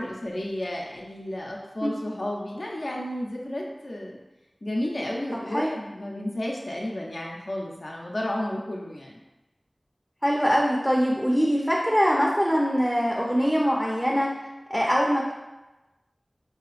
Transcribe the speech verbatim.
الأسرية، الأطفال إمم. صحابي، لأ يعني ذكريات جميلة أوي طب حلو. الواحد ما بينساهاش تقريبًا يعني خالص على مدار عمره كله يعني. حلو أوي، طيب قولي لي فاكرة مثلًا أغنية معيّنة أ أول ما